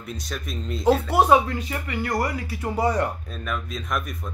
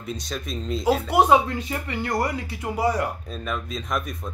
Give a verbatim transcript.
been shaping me. Of course I've been shaping you. Wewe ni kichwa mbaya. And I've been happy for